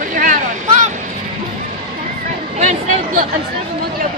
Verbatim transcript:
Put your hat on. Mom! Wednesday, look, instead of a monkey,